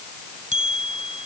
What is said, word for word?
(no speech)